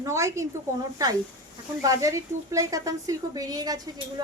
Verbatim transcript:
নয় কিন্তু কোনোটাই। এখন বাজারে টু প্লাই কাতান সিল্কও বেরিয়ে গেছে, যেগুলো